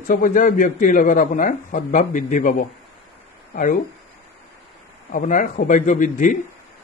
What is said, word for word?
উচ্চ পৰ্যায়ৰ ব্যক্তিৰ লগত আপোনাৰ সদ্ভাৱ বৃদ্ধি পাব আৰু আপোনাৰ সৌভাগ্য বৃদ্ধি